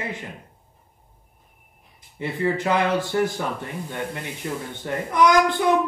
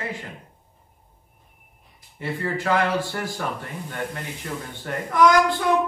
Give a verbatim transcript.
If your child says something that many children say, "I'm so